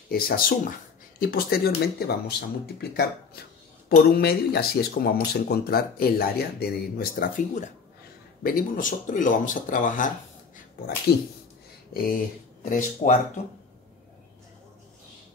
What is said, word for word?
esa suma. Y posteriormente vamos a multiplicar por un medio y así es como vamos a encontrar el área de nuestra figura. Venimos nosotros y lo vamos a trabajar por aquí. Eh, tres cuartos